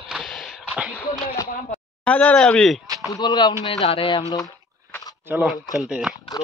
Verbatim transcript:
कहाँ जा रहे हैं अभी? फुटबॉल ग्राउंड में जा रहे हैं हम लोग। चलो चलते हैं।